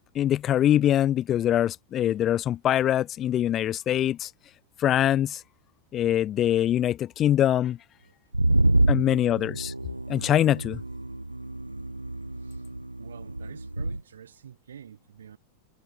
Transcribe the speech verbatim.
in the Caribbean because there are uh, there are some pirates in the United States, France, uh, the United Kingdom, and many others, and China too.